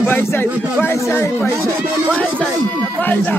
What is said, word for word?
Vai sair, vai sair, vai sair, vai sair, vai sair.